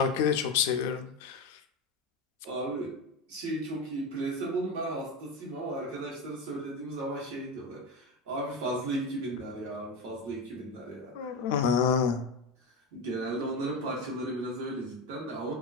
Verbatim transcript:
Şarkıyı da çok seviyorum. Abi şey çok iyi. Placebo'nun ben hastasıyım ama arkadaşlara söylediğim zaman şey diyorlar. Abi fazla iki binler ya. Fazla iki binler ya. Ha. Genelde onların parçaları biraz öyle cidden de ama